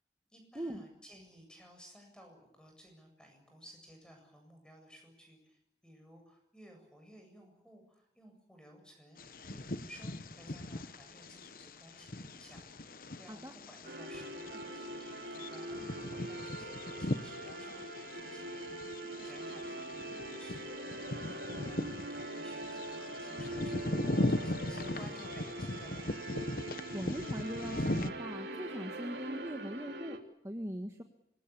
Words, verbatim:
一般啊，嗯，建议挑三到五个最能反映公司阶段和目标的数据，比如月活跃用户、用户留存、营收，再加上团队自己对关系的影响，这好的，样不管遇到什么问题，大家呢都会在这些核心指标上有信心，减少团队的误区。最后呢，团队选几个核心数据，进行先关注每个阶段的努力。我们团队要选的话，就想先跟月活用户和运营收